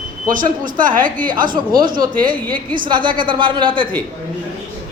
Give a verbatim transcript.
Question पूछता है कि अश्वघोष जो थे ये किस राजा के दरबार में रहते थे?